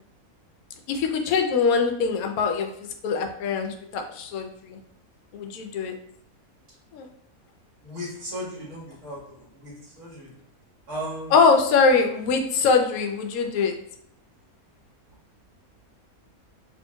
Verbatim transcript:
If you could change one thing about your physical appearance without surgery, would you do it? Hmm. With surgery, not without. oh, With surgery. Um, Oh, sorry, with surgery, would you do it?